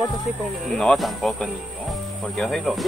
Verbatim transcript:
Sí conmigo. No, tampoco, niño. ¿Por qué hacerlo?